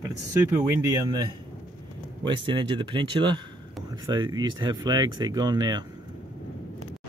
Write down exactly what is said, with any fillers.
But it's super windy on the western edge of the peninsula. If they used to have flags, they're gone now.